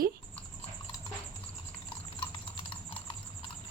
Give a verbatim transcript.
দিচ্ছি।